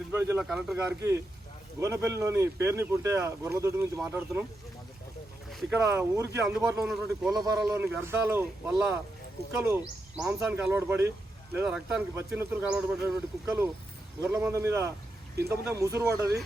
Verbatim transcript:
సిద్దిపేట జిల్లా కలెక్టర్ గారికి గోనెపల్లిలోని పేర్ని కుంటే గొర్రెలదొడ్డి నుంచి మాట్లాడుతున్నాం. ఇక్కడ ఊరికి అందుబాటులో ఉన్నటువంటి కోళ్ల ఫారాల్లోని వ్యర్థాల వల్ల కుక్కలు మాంసానికి అలవాటు పడి లేదా రక్తానికి పచ్చినెత్తులకు అలవాటు పడినటువంటి కుక్కలు గొర్రెల మంద మీద ఇంతకుముందే ముసురు పడ్డది.